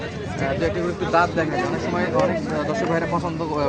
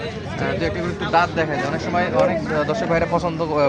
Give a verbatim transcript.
একটু দাঁত দেখেন, অনেক সময় অনেক দর্শক ভাইরা পছন্দ